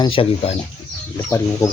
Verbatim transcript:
Siya gikan. Dapat mo ko